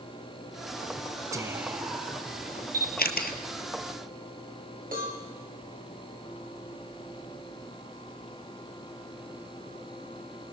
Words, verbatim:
Damn.